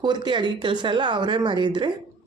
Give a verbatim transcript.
ಪೂರ್ತಿ ಅಡುಗೆ ಕೆಲಸ ಎಲ್ಲ ಅವರೇ ಮಾಡಿದರೆ